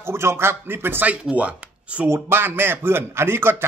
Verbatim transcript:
คุณผู้ชมครับนี่เป็นไส้อั่วสูตรบ้านแม่เพื่อนอันนี้ก็จะ